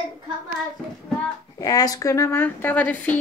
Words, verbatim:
Ja, jeg skynder mig. Der var det fint.